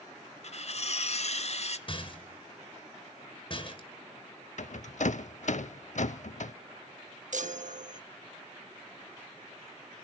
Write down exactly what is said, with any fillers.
(no speech)